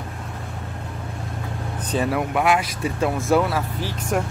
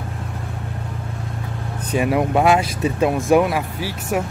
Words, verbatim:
Cianão baixo, tritãozão na fixa.